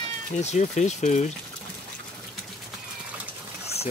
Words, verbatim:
Here's your fish food.